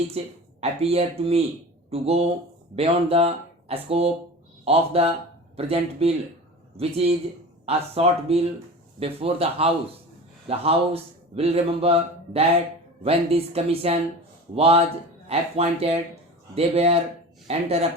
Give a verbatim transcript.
It appeared to me to go beyond the scope of the present bill, which is a short bill before the House. The House will remember that when this commission was appointed, they were interrupted